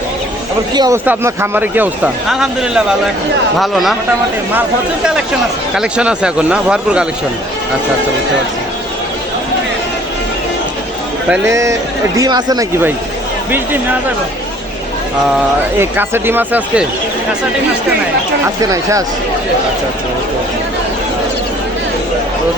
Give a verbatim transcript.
আবার কি অবস্থা আপনার খামারে, কি অবস্থা? আলহামদুলিল্লাহ ভালো। ভালো না? মোটামুটি মাল প্রচুর কালেকশন আছে। কালেকশন আছে এখন না? ভরপুর কালেকশন। আচ্ছা আচ্ছা বুঝতে পারছি। তাহলে ডিম আছে নাকি ভাই? বিশ ডিম নেওয়া যাবে। এই কাঁচা ডিম আছে আজকে? কাঁচা ডিম আজকে নাই। আজকে নাই শেষ। আচ্ছা আচ্ছা।